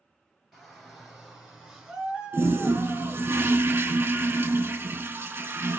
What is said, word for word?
(no speech)